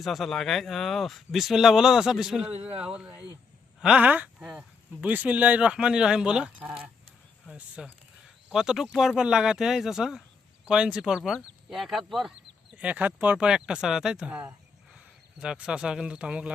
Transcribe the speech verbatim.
চাচা লাগাই বিসমিল্লাহ বলো চাচা বিসমিল্লাহ হ্যাঁ হ্যাঁ বিসমিল্লাহির রহমানির রহিম বলো আচ্ছা কতটুক পর পর লাগাতে হয় চাচা কয় ইঞ্চি পর পর এক হাত পর এক হাত পর পর একটা চারা তাই তো যাক চাচা কিন্তু তামুক